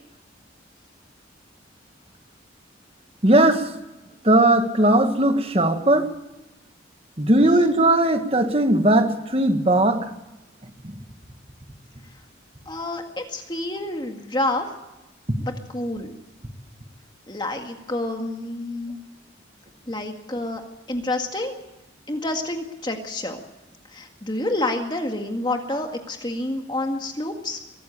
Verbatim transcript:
Yes, the clouds look sharper. Do you enjoy touching wet tree bark? Uh, it's feel rough but cool. Like um, like uh, interesting, interesting texture. Do you like the rainwater extreme on slopes?